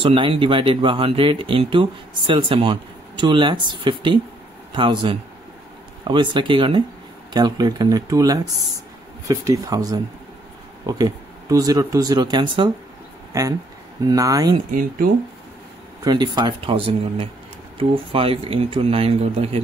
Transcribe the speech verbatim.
So nine divided by one hundred into sales amount two lakhs fifty thousand. अब इसला क्या करने calculate करने two lakhs fifty thousand. Okay, two zero two zero cancel and nine into twenty-five thousand करने two five into nine कर दा